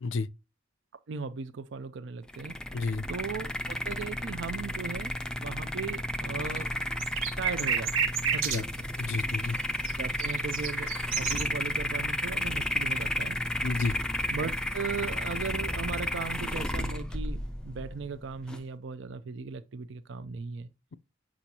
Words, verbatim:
जी, अपनी हॉबीज़ को फ़ॉलो करने लगते हैं। जी, तो होता क्या है कि हम जो है वहाँ पे अ, टायर्ड हो जाते हैं, थक जी, जाते हैं। जी, जी, जाते हैं तो फिर हॉबी को फ़ॉलो कर पाना थोड़ा-सा मुश्किल हो जाता है। जी, बट अगर हमारा काम कुछ ऐसा है कि बैठने का काम है या बहुत ज़्यादा फिज़िकल एक्टिविटी का काम नहीं है,